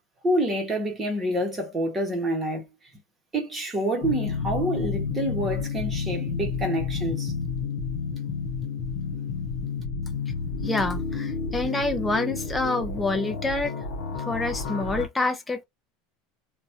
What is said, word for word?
who later became real supporters in my life. It showed me how little words can shape big connections. Yeah, and I once uh, volunteered for a small task at